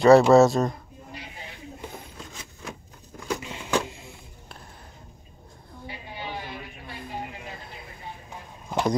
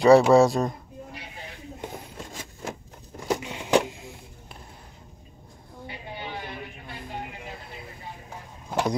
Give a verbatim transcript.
Dry browser.